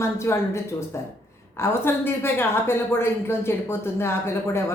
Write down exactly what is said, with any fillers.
మంచి వాళ్ళు ఉంటే చూస్తారు. అవసరం తీరిపోయాక ఆ పిల్ల కూడా ఇంట్లోంచి వెళ్ళిపోతుంది, ఆ పిల్ల కూడా ఎవరు